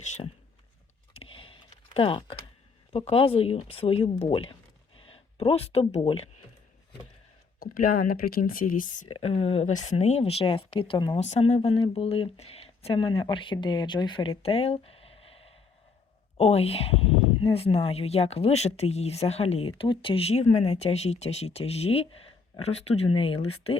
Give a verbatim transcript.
Так, показую свою боль. Просто боль. Купляла наприкінці весни, вже з квітоносами вони були. Це в мене орхідея Joy Fairy Tale. Ой, не знаю, як вижити її взагалі. Тут тяжі в мене, тяжі, тяжі, тяжі. Ростуть в неї листи,